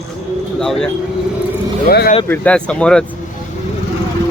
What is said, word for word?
जाऊया. बघा काय फिरताय समोरच.